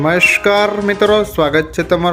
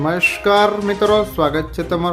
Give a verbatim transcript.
નમસ્કાર મિત્રો, સ્વાગત છે તમારું